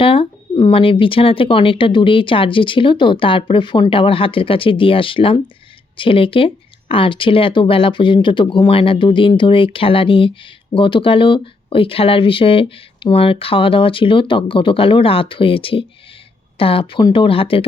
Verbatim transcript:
ফোনটা মানে বিছানা থেকে অনেকটা দূরেই চার্জে ছিল, তো তারপরে ফোনটা আবার হাতের কাছে দিয়ে আসলাম ছেলেকে। আর ছেলে এত বেলা পর্যন্ত তো ঘুমায় না, দুদিন ধরে খেলা নিয়ে। গতকালও ওই খেলার বিষয়ে তোমার খাওয়া দাওয়া ছিল, তো গতকালও রাত হয়েছে, তা ফোনটা ওর হাতের